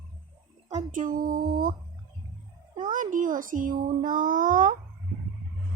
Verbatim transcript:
Aduh, nah dia si Yuna.